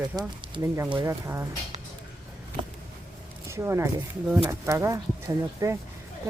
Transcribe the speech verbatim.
그래서 냉장고에다 다 시원하게 넣어놨다가 저녁 때